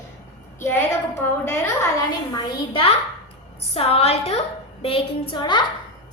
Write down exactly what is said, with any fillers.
ఏదో ఒక పౌడర్, అలానే మైదా, సాల్ట్, బేకింగ్ సోడా,